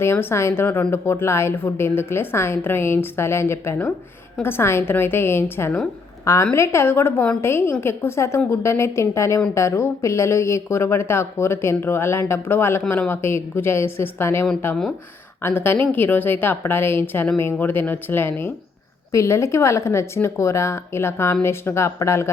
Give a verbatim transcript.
ఉదయం సాయంత్రం రెండు పూట్ల ఆయిల్ ఫుడ్ ఎందుకులే, సాయంత్రం వేయించుతాలే అని చెప్పాను. ఇంకా సాయంత్రం అయితే వేయించాను. ఆమ్లెట్ అవి కూడా బాగుంటాయి. ఇంకెక్కువ శాతం గుడ్డు అనేది తింటానే ఉంటారు పిల్లలు. ఏ కూర పడితే ఆ కూర తినరు. అలాంటప్పుడు వాళ్ళకి మనం ఒక ఎగ్గు చేసి ఇస్తానే ఉంటాము. అందుకని ఇంక ఈరోజు అయితే అప్పడాలు వేయించాను, మేము కూడా తినొచ్చులే అని. పిల్లలకి వాళ్ళకి నచ్చిన కూర ఇలా కాంబినేషన్గా అప్పడాలు